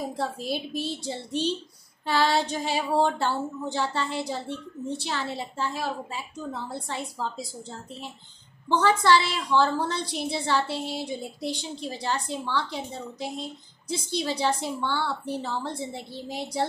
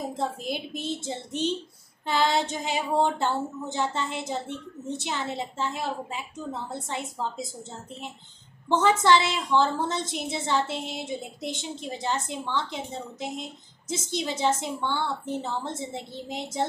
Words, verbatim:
इनका वेट भी जल्दी जो है वो डाउन हो जाता है, जल्दी नीचे आने लगता है और वो बैक टू नॉर्मल साइज़ वापस हो जाती हैं। बहुत सारे हार्मोनल चेंजेस आते हैं जो लैक्टेशन की वजह से माँ के अंदर होते हैं, जिसकी वजह से माँ अपनी नॉर्मल ज़िंदगी में जल्द